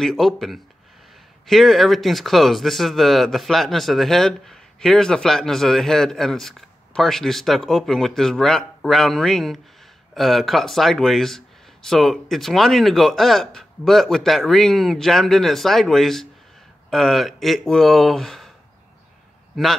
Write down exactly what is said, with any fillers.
open. Here everything's closed. This is the the flatness of the head. Here's the flatness of the head, and it's partially stuck open with this ra round ring uh, caught sideways. So it's wanting to go up, but with that ring jammed in it sideways, uh, it will not